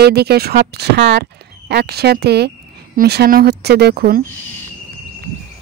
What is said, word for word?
এদিকে সব সার একসাথে মিশানো হচ্ছে দেখুন।